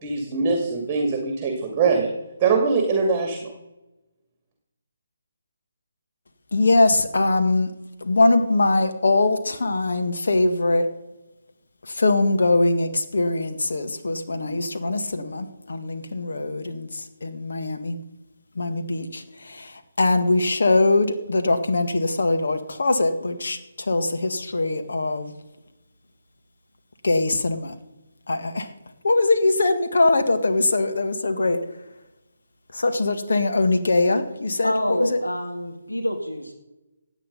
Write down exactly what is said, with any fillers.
these myths and things that we take for granted that are really international. Yes, um, one of my all-time favorite film-going experiences was when I used to run a cinema on Lincoln Road in, in Miami, Miami Beach. And we showed the documentary, The Celluloid Closet, which tells the history of gay cinema. I, I, what was it you said, Nicole? I thought that was so that was so great. Such and such thing, only gayer, you said? Oh, what was it? Um, Beetlejuice.